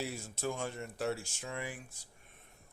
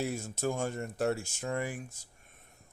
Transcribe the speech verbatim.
using two hundred thirty strings.